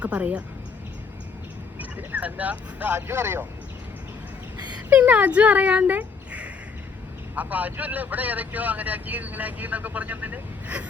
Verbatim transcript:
പറയാ. പിന്നെ അജു അറിയാണ്ടേ